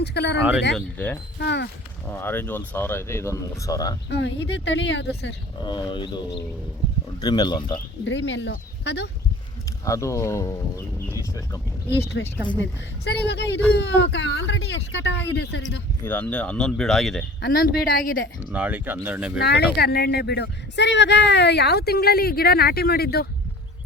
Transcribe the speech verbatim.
Orange ಒಂದಿದೆ, orange ಒಂದು ಸಾವಿರ ಇದೆ, ಇದೊಂದು ಮೂರು ಸಾವಿರ. ಇದು ತಳಿ ಯಾವುದು ಸರ್? ಇದು ಡ್ರೀಮ್ ಎಲ್ಲೋ ಅಂತ. ಡ್ರೀಮ್ ಎಲ್ಲೋ ಅದು ಅದು East West company. East West company sir. ಇವಾಗ ಇದು ಆಲ್ರೆಡಿ ಎಷ್ಟು ಕಟಾವ್ ಆಗಿದೆ ಸರ್? ಇದು ಇದು ಹನ್ನೊಂದು ಹನ್ನೊಂದು ಬೀಡ್ ಆಗಿದೆ. ಹನ್ನೊಂದು ಬೀಡ್ ಆಗಿದೆ. ನಾಳೆಗೆ ಹನ್ನೆರಡನೇ ಬೀಡು. ನಾಳೆಗೆ ಹನ್ನೆರಡನೇ ಬೀಡು ಸರ್. ಇವಾಗ ಯಾವ ತಿಂಗಳಲ್ಲಿ ಗಿಡ ನಾಟಿ ಮಾಡಿದ್ದು?